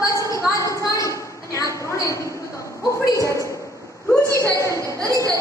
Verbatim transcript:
પછીની વાત જાણી અને આ ત્રણેય વિકૃતો ઉફડી જાય છે, રૂજી જાય છે, ડરી જાય છે.